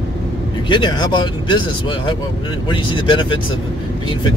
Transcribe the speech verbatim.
You're kidding? How about in business? What, how, what, what do you see the benefits of being